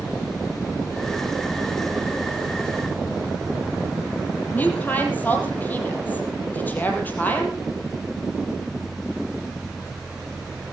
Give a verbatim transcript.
New Kind salted peanuts. Did you ever try them?